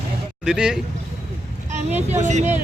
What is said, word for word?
দিদি